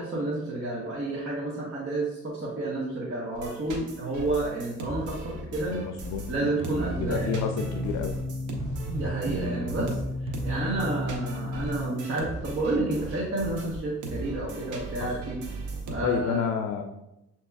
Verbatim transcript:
يحصل الناس بترجع له، أي حاجة مثلًا حد عايز يستفسر فيها الناس بترجع له على طول، هو يعني طالما اتأخرت كده مضبوط. لازم تكون بيبقى في hustle كبير أوي. دي حقيقة يعني، بس يعني أنا أنا مش عارف، طب باقول لك إيه، أنت شايف تعمل مثلًا shift career أو كده وبتاع أكيد. طيب أنا